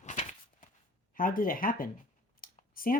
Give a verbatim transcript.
How did it happen? Sam